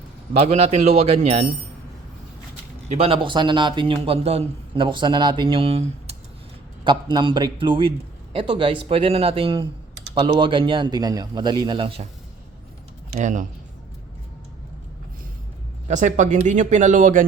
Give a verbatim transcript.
Bago natin luwagan yan, di ba nabuksan na natin yung kondon, nabuksan na natin yung cap ng brake fluid. Ito guys, pwede na nating paluwagan yan. Tingnan nyo, madali na lang siya. Ayan o. Kasi pag hindi nyo pinaluwagan